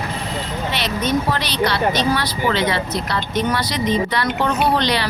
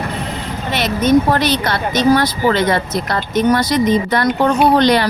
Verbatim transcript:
একদিন পরে এই কার্তিক মাস পড়ে যাচ্ছে, কার্তিক মাসে দীপদান করব বলে